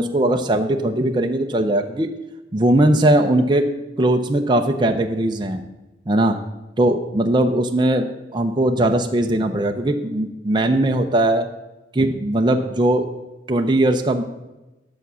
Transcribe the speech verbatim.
उसको अगर seventy thirty भी करेंगे तो चल जाएगा, क्योंकि वुमेंस हैं उनके क्लोथ्स में काफ़ी कैटेगरीज हैं, है ना, तो मतलब उसमें हमको ज़्यादा स्पेस देना पड़ेगा, क्योंकि मैन में होता है कि मतलब जो ट्वेंटी इयर्स का